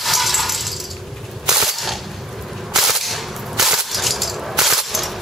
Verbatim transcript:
(no speech)